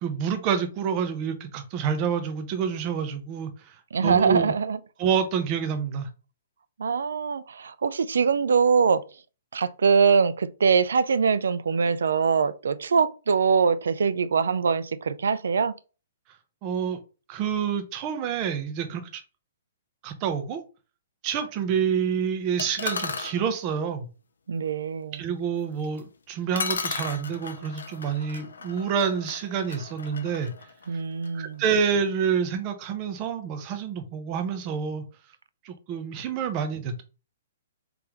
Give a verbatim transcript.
그 무릎까지 꿇어 가지고 이렇게 각도 잘 잡아 주고 찍어 주셔 가지고 너무 고마웠던 기억이 납니다. 아. 혹시 지금도 가끔 그때의 사진을 좀 보면서 또 추억도 되새기고 한 번씩 그렇게 하세요? 어 그 처음에 이제 그렇게 주 갔다 오고 취업 준비의 시간이 좀 길었어요. 네. 길고 뭐 준비한 것도 잘 안 되고 그래서 좀 많이 우울한 시간이 있었는데 음. 그때를 생각하면서 막 사진도 보고 하면서 쪼끔 힘을 많이 냈